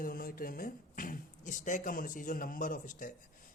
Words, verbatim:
unit में stack का मान जो नंबर ऑफ स्टैक